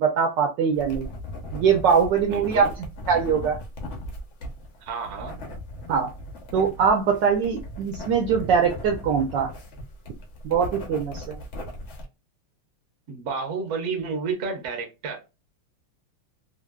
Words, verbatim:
बता पाते हैं या नहीं। ये बाहुबली मूवी आपने देखा ही होगा। हाँ हाँ हाँ, तो आप बताइए इसमें जो डायरेक्टर कौन था, बहुत ही फेमस है। बाहुबली मूवी का डायरेक्टर